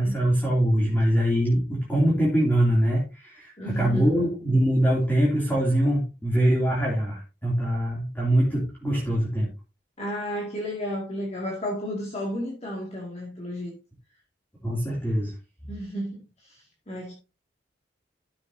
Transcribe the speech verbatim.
saiu sol hoje, mas aí, como o tempo engana, né? Uhum. Acabou de mudar o tempo e o solzinho veio arraiar. Então tá, tá muito gostoso o tempo. Ah, que legal, que legal. Vai ficar o pôr do sol bonitão, então, né? Pelo jeito. Com certeza. Ai,